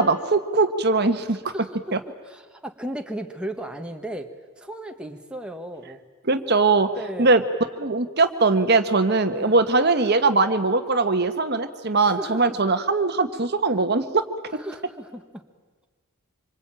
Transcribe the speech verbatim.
나 훅훅 줄어있는 거예요. 아 근데 그게 별거 아닌데 서운할 때 있어요. 그쵸. 네. 근데 너무 웃겼던 게 저는 뭐 당연히 얘가 많이 먹을 거라고 예상은 했지만 정말 저는 한 한 두 조각 먹었나? 근데